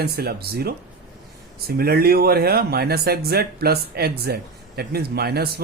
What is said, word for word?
cancel up zero. Similarly over here minus xz plus xz, that means minus one